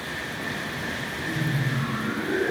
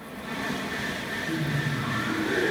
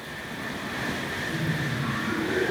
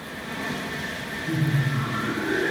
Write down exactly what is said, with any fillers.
(no speech)